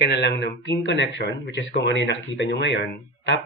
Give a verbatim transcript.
ka na lang ng pin connection, which is kung ano yung nakikita nyo ngayon. Tapos,